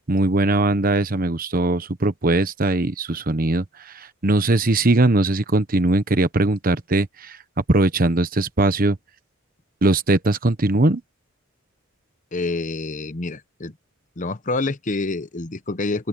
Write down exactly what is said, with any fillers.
Muy buena banda esa, me gustó su propuesta y su sonido. No sé si sigan, no sé si continúen. Quería preguntarte, aprovechando este espacio, ¿los Tetas continúan? Eh, mira, eh, lo más probable es que el disco que haya escuchado